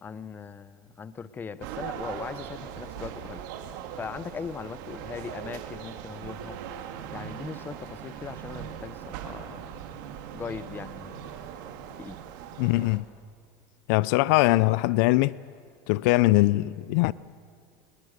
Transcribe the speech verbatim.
عن عن تركيا، بس أنا و وعايز أسافر في نفس الوقت أوكرانيا، فعندك أي معلومات تقولها لي، أماكن ممكن أزورها؟ يعني اديني شوية تفاصيل كده عشان أنا محتاج الصراحة جايد يعني تقيل. م- م. يعني بصراحة يعني على حد علمي تركيا من ال... يعني